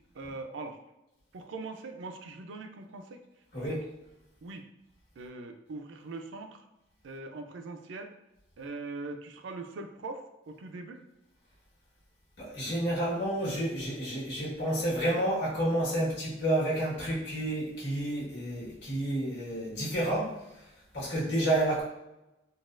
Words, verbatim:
Euh, alors, pour commencer, moi, ce que je vais donner comme conseil, oui, oui euh, ouvrir le centre euh, en présentiel. Euh, tu seras le seul prof au tout début? Généralement, je, je, je, je pensais vraiment à commencer un petit peu avec un truc qui, qui, euh, qui est euh, différent. Parce que déjà, il y a la